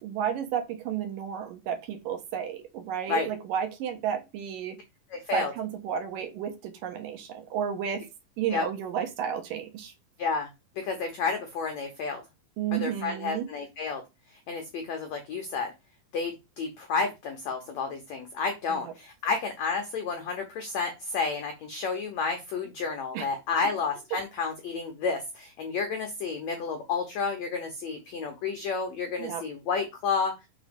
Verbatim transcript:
why does that become the norm that people say, right? Right. Like, why can't that be They five failed. pounds of water weight with determination or with, you know, Yep. your lifestyle change? Yeah, because they've tried it before and they failed, or their friend has hmm and they failed, and it's because of, like you said, they deprived themselves of all these things. I don't. Yep. I can honestly one hundred percent say, and I can show you my food journal, that I lost ten pounds eating this, and you're gonna see Michelob Ultra, you're gonna see Pinot Grigio, you're gonna Yep. see White Claw.